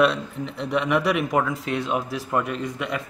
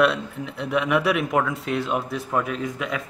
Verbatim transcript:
Uh, another important phase of this project is the F